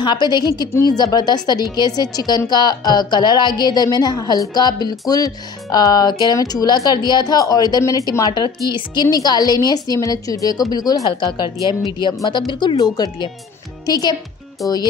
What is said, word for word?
यहाँ पे देखें कितनी ज़बरदस्त तरीके से चिकन का आ, कलर आ गया। इधर मैंने हल्का बिल्कुल कह रहे मैं चूल्हा कर दिया था और इधर मैंने टमाटर की स्किन निकाल लेनी है, इसलिए मैंने चूल्हे को बिल्कुल हल्का कर दिया है, मीडियम मतलब बिल्कुल लो कर दिया। ठीक है, तो ये